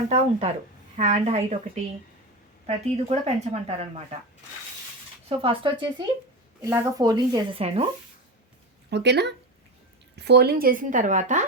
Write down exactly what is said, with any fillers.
అంటూ ఉంటారు. Hand height ఒకటి ప్రతిది కూడా పెంచమంటారు అనమాట. సో ఫస్ట్ వచ్చేసి ఇలాగ ఫోల్డింగ్ చేసేసాను. ఓకేనా, ఫోల్డింగ్ చేసిన తర్వాత